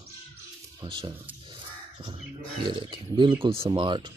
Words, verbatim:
माशा, ये देखें बिल्कुल स्मार्ट।